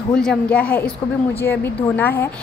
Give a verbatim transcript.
धूल जम गया है, इसको भी मुझे अभी धोना है।